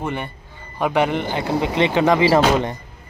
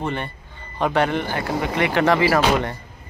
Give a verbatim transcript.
भूलें और barrel icon पर क्लिक करना भी ना भूलें।